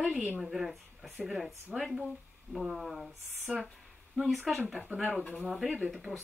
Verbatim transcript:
Им играть, сыграть свадьбу с, ну не скажем так, по народному обряду, это просто